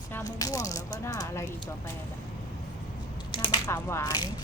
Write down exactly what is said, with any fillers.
หน้ามะม่วงแล้วก็หน้าอะไรอีกต่อไปล่ะหน้ามะขามหวาน